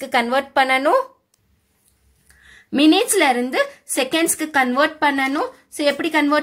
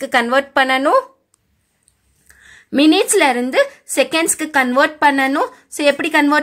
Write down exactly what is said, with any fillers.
Convert பண்ணனும், மினிட்ஸ்ல இருந்து செகண்ட்ஸ்க்கு கன்வெர்ட் பண்ணனும். சோ எப்படி கன்வெர்ட்